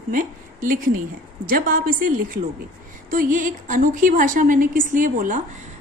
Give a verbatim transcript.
में लिखनी है। जब आप इसे लिख लोगे तो ये एक अनोखी भाषा मैंने किस लिए बोला,